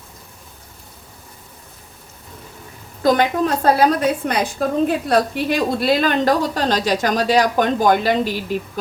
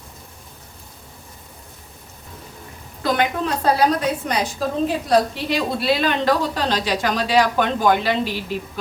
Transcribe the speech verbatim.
tomato मसाल्यामध्ये smash करून घेतलं की हे उरलेलं अंड होतं ना, ज्याच्यामध्ये आपण बॉइल्ड अंडी डीप